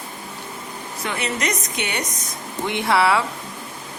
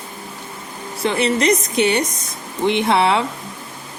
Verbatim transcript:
So in this case, we have